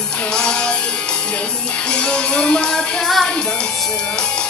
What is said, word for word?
Dan ku rumahkan bangsa.